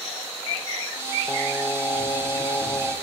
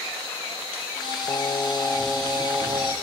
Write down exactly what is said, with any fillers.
(no speech)